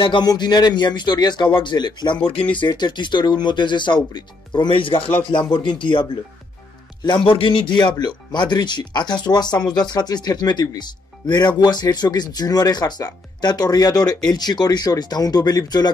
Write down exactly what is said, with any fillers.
გამომდინარე მიამ ისტორიას გავაგზავნებთ Lamborghini-ის ერთ-ერთ ისტორიულ მოდელზე საუბრით, რომელიც გახლავთ Lamborghini Diablo. Lamborghini Diablo მადრიდში ათას რვაასი სამოცდაცხრა წლის თერთმეტი ივლისს ვერაგუას ჰერცოგის მძვინვარე ხარსა და ტორეადორ ელ ჩიკორის შორის დაუნდობელი ბრძოლა